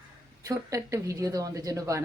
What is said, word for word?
ছোট্ট একটা ভিডিও তোমাদের জন্য বানাই।